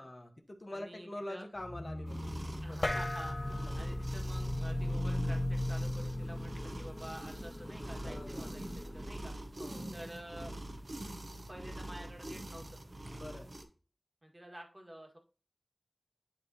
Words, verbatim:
हां. तिथं तुम्हाला आणि टेक्नॉलॉजी तिथं कामाला आली म्हणजे. आणि तिथं मग अ, ती Google Translate चालू करून तिला म्हटलं, की "बाबा असं-असं नाही का हां, जायचंय मला इथं-इथं," नाही का. हो. तर अ, पहिले तर माझ्याकडे नेट नव्हतं बरं. आणि तिला दाखवलं असं